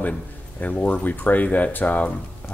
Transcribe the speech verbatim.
And, and Lord, we pray that um,